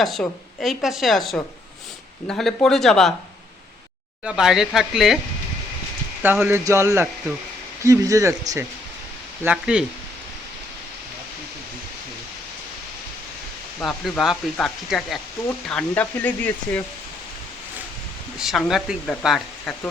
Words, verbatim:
আসো, এই পাশে আসো, নাহলে পড়ে যাবা। বাইরে থাকলে তাহলে জল লাগতো। কি ভিজে যাচ্ছে? লাকড়ি। বাপরে বাপ, এই পাখিটা এত ঠান্ডা ফেলে দিয়েছে, সাংঘাতিক ব্যাপার। এত